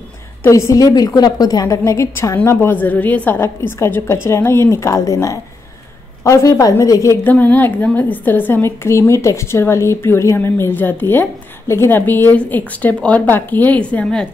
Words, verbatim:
तो इसीलिए बिल्कुल आपको ध्यान रखना है कि छानना बहुत ज़रूरी है, सारा इसका जो कचरा है ना ये निकाल देना है। और फिर बाद में देखिए एकदम है ना एकदम इस तरह से हमें क्रीमी टेक्सचर वाली प्यूरी हमें मिल जाती है। लेकिन अभी ये एक स्टेप और बाकी है, इसे हमें